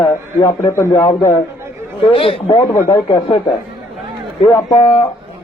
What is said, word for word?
ਇਹ ਆਪਣੇ ਪੰਜਾਬ ਦਾ ਇਹ ਇੱਕ ਬਹੁਤ ਵੱਡਾ ਇੱਕ ਐਸੈਟ ਹੈ। ਇਹ ਆਪਾਂ